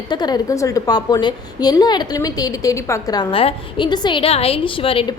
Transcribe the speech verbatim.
எத்தக்கரை இருக்குன்னு சொல்லிட்டு பார்ப்போன்னு எல்லா இடத்துலையுமே தேடி தேடி பார்க்குறாங்க. இந்த சைடு ஐலிஷ் ரெண்டு